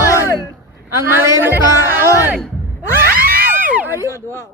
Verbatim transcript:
Ang mali mo kaon!